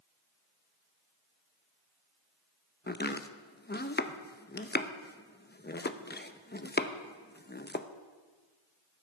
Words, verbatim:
(no speech)